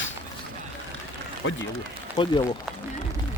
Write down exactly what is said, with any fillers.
По делу. По делу.